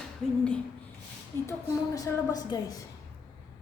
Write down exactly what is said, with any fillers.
Hindi. Dito ako muna sa labas, guys.